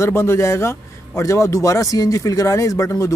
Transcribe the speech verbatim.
बंद हो जाएगा और जब आप दोबारा सीएनजी फिल करा लें इस बटन को